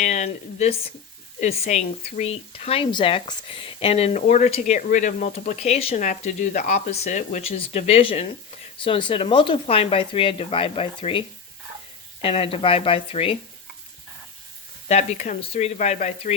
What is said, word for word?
and this is saying three times x, and in order to get rid of multiplication I have to do the opposite, which is division. So instead of multiplying by three, I divide by three, and I divide by three. That becomes three divided by three